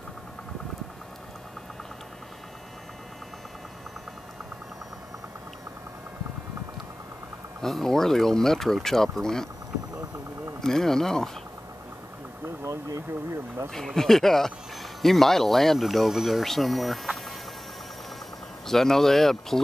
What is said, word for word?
I don't know where the old Metro chopper went. Yeah, I know. As long as you ain't over here messing with us. Yeah, he might have landed over there somewhere. Because I know they had police.